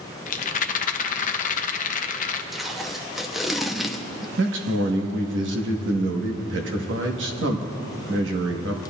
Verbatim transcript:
Next morning, we visited the noted petrified stump, measuring up